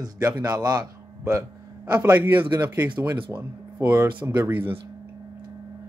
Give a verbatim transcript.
It's definitely not locked, but I feel like he has a good enough case to win this one for some good reasons.